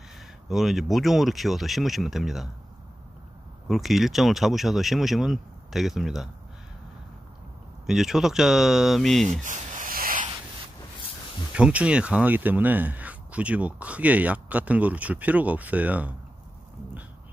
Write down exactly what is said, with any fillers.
이거는 이제 모종으로 키워서 심으시면 됩니다. 그렇게 일정을 잡으셔서 심으시면 되겠습니다. 이제 초석잠이 병충해에 강하기 때문에 굳이 뭐 크게 약 같은 거를 줄 필요가 없어요.